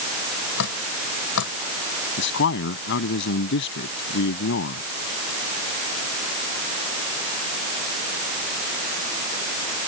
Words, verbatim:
The squire, out of his own district, we ignore.